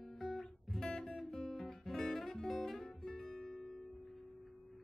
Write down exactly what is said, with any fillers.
(no speech)